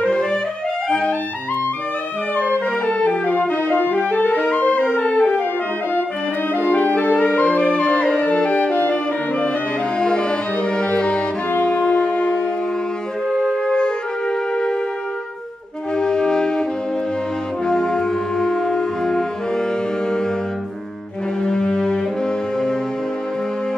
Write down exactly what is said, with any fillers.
(no speech)